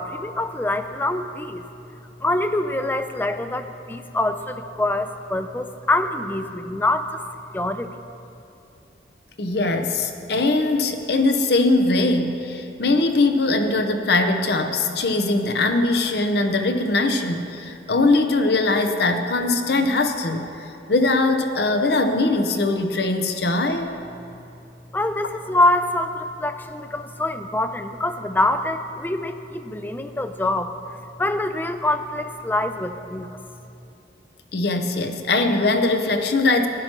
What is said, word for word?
dreaming of lifelong peace, only to realize later that peace also requires purpose and engagement, not just security. Yes, and in the same way, many people enter the private jobs chasing the ambition and the recognition, only to realize that constant hustle without uh, without meaning slowly drains joy. Well, this is why self reflection becomes so important because without it, we may keep blaming the job when the real conflict lies within us. Yes, yes, and when the reflection guides